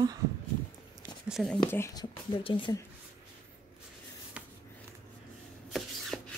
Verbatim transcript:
Sân anh trai, lựa trên sân.